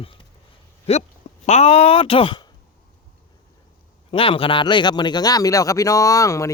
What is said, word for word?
ฮึบป๊อดงามขนาดเลยครับมื้อนี้ก็งามอีกแล้วครับพี่น้องมื้อนี้